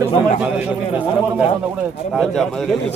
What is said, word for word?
ராஜா